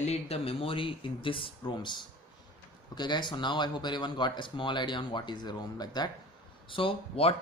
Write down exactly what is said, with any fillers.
delete the memory in this ROMs. Okay guys, so now I hope everyone got a small idea on what is a ROM like that. So what